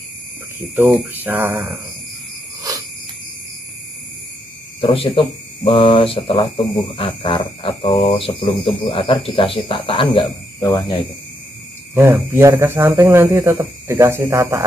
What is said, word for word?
begitu bisa. Terus itu setelah tumbuh akar atau sebelum tumbuh akar dikasih tataan nggak bawahnya itu? Nah, biar ke samping nanti tetap dikasih tataan.